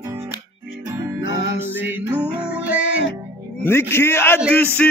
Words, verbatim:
dalle nuvole. Nikki Adusi.